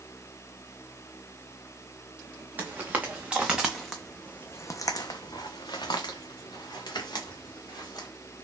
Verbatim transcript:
(no speech)